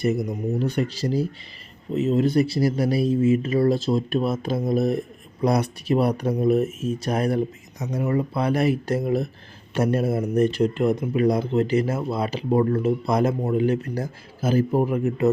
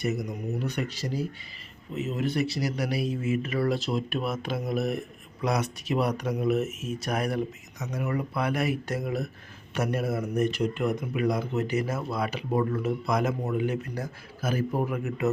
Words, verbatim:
വെച്ചേക്കുന്നത്. മൂന്ന് സെക്ഷന് ഈ ഒരു സെക്ഷനിൽ തന്നെ ഈ വീട്ടിലുള്ള ചോറ്റുപാത്രങ്ങൾ, പ്ലാസ്റ്റിക് പാത്രങ്ങൾ, ഈ ചായ തിളപ്പിക്കുന്ന അങ്ങനെയുള്ള പല ഐറ്റങ്ങൾ തന്നെയാണ് കാണുന്നത്. ചോറ്റുപാത്രം പിള്ളേർക്ക് പറ്റിയ പിന്നെ വാട്ടർ ബോട്ടിലുണ്ട് പല മോഡലിൽ, പിന്നെ കറി പൗഡറൊക്കെ ഇട്ട്